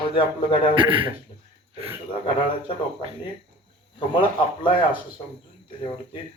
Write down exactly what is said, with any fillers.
मध्ये आपलं घड्याळ नसलं तरी सुद्धा घड्याळाच्या लोकांनी कमळ आपलं आहे असं समजून त्याच्यावरती